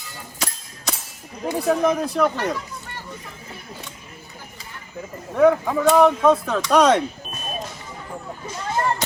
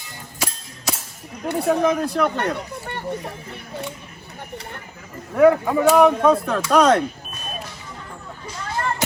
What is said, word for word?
Finish and load and show clear. Clear, hammer down, faster, time.